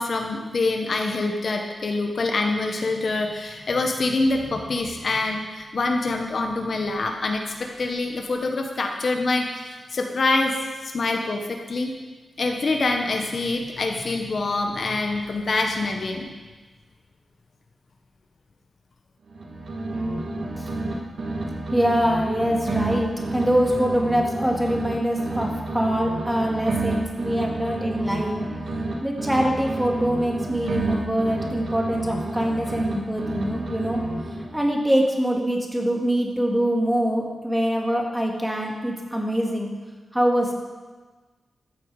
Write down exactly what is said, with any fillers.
from when I helped at a local animal shelter. I was feeding the puppies and one jumped onto my lap unexpectedly. The photograph captured my surprise smile perfectly. Every time I see it, I feel warm and compassion again. Yeah, yes, right. And those photographs also remind us of all our lessons we have learned in life. The charity photo makes me remember that importance of kindness and empathy, you know, you know. And it takes motivates to do me to do more whenever I can. It's amazing how a